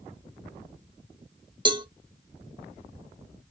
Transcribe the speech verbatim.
(no speech)